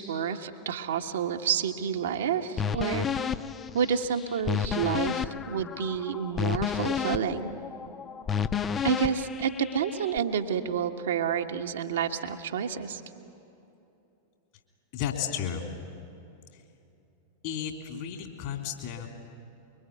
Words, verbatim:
worth the hassle of city life, or would a simple life would be more fulfilling? I guess it depends on individual priorities and lifestyle choices. That's true. It really comes down